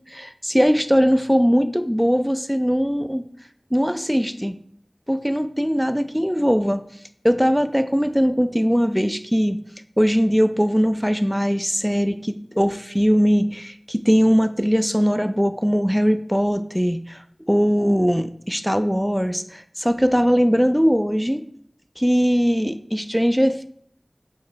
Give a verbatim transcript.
Se a história não for muito boa, você não, não assiste, porque não tem nada que envolva. Eu estava até comentando contigo uma vez que hoje em dia o povo não faz mais série que, ou filme que tenha uma trilha sonora boa como Harry Potter ou Star Wars. Só que eu estava lembrando hoje que Stranger